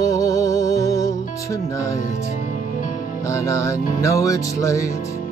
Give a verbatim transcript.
Tonight, and I know it's late.